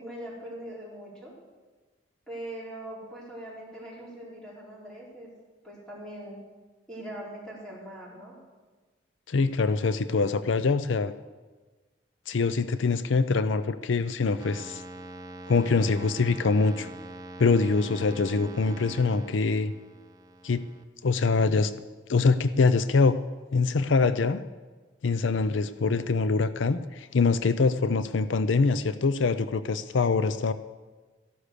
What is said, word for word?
me haya perdido de mucho, pero pues obviamente la ilusión de ir a San Andrés es pues también ir a meterse al mar, ¿no? Sí, claro, o sea, si tú vas a playa, o sea, sí o sí te tienes que meter al mar porque o si no, pues como que no se justifica mucho. Pero Dios, o sea, yo sigo como impresionado que, que, o sea, hayas, o sea, que te hayas quedado encerrada allá en San Andrés por el tema del huracán y más que de todas formas fue en pandemia, ¿cierto? O sea, yo creo que hasta ahora está